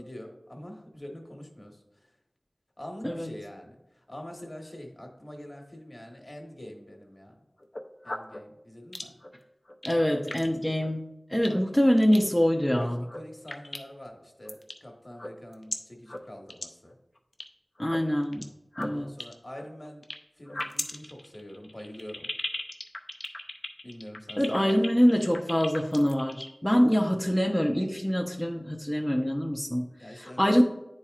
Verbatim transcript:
gidiyor ama üzerine konuşmuyoruz. Anlık bir şey Evet. yani. Ama mesela şey aklıma gelen film yani Endgame benim ya. Endgame. İzledin mi? Evet, Endgame. Evet, muhtemelen en iyisi oydu ya. İkonik sahneler var. İşte Kaptan Amerika'nın çekici kaldırması. Aynen. Ondan Evet. sonra Iron Man filminin ilkini çok seviyorum. Bayılıyorum. Bilmiyorum sen Evet, sever Iron misin? Man'in de çok fazla fanı var. Ben ya hatırlayamıyorum. İlk filmini hatırlayamıyorum, hatırlayamıyorum inanır mısın? Ya işte Iron